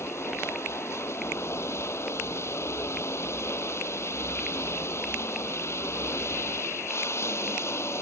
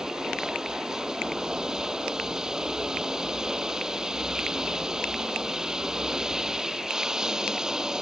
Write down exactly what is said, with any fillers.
(no speech)